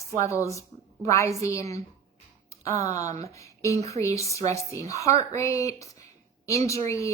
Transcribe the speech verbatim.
levels rising, um, increased resting heart rate, injuries.